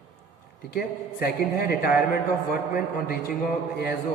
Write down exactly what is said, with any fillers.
ठीक है। सेकंड है retirement of workman on reaching of as